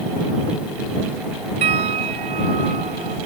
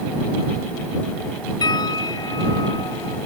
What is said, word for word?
(no speech)